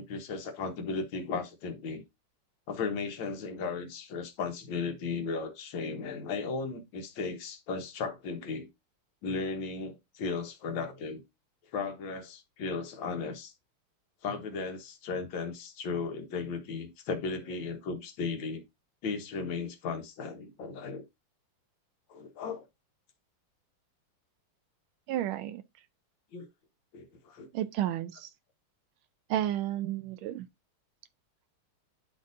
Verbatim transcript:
increases accountability positively. Affirmations encourage responsibility without shame, and I own mistakes constructively. Learning feels productive. Progress feels honest. Confidence strengthens through integrity. Stability improves daily. Peace remains constant. You're right. It does. And